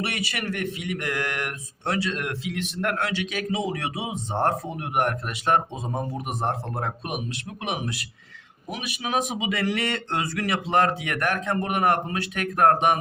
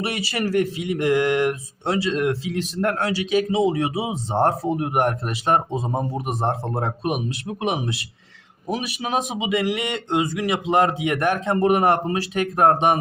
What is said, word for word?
olduğu için ve fiil e, önce e, fiilisinden önceki ek ne oluyordu? Zarf oluyordu arkadaşlar. O zaman burada zarf olarak kullanılmış mı? Kullanılmış. Onun dışında nasıl bu denli özgün yapılar diye derken burada ne yapılmış? Tekrardan